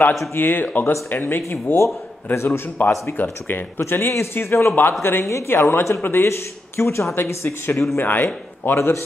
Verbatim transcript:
आ चुकी है अगस्त एंड में कि वो रेजोल्यूशन पास भी कर चुके हैं। तो चलिए इस चीज में हम लोग बात करेंगे कि अरुणाचल प्रदेश क्यों चाहता है कि सिक्स शेड्यूल में आए, और अगर